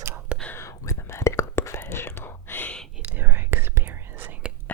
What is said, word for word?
consult with a medical professional if you're experiencing